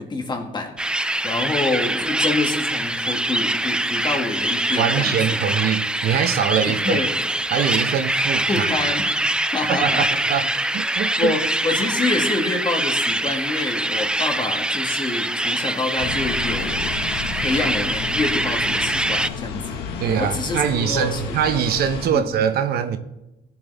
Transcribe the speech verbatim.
地放板，然后是真的是从头读读读到尾的一遍。完全同意，你还少了一份，还有一份副班。我我其实也是有猎豹的习惯，因为我爸爸就是从小到大就有培养我们阅读报纸的习惯，这样子。对啊，他以身他以身作则，当然你